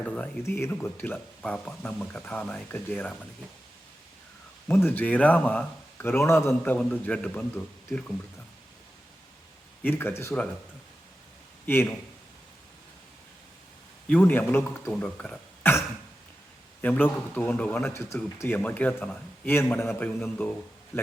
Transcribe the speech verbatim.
ಇದು ಏನು ಗೊತ್ತಿಲ್ಲ ಪಾಪ ನಮ್ಮ ಕಥಾನಾಯಕ ಜಯರಾಮನಿಗೆ. ಮುಂದೆ ಜಯರಾಮ ಕರೋನಾದಂಥ ಒಂದು ಜಡ್ಡು ಬಂದು ತೀರ್ಕೊಂಡ್ಬಿಡ್ತಾನೆ. ಇಲ್ಲಿ ಕಥೆ ಶುರುವಾಗತ್ತೆ. ಏನು ಇವನು ಯಮಲೋಕಕ್ಕೆ ತೊಗೊಂಡೋಗ್ತಾರ. ಯಮಲೋಕಕ್ಕೆ ತೊಗೊಂಡೋಗೋಣ ಚಿತ್ರಗುಪ್ತಿ ಯಮ ಕೇಳ್ತಾನೆ, ಏನು ಮಾಡ್ಯಾನಪ್ಪ ಇವನೊಂದು